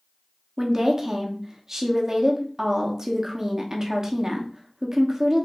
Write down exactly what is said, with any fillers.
When day came, she related all to the queen and Troutina, who concluded